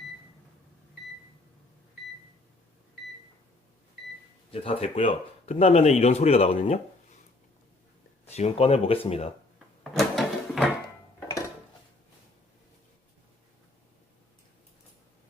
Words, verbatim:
이제 다 됐고요. 끝나면은 이런 소리가 나거든요. 지금 꺼내 보겠습니다.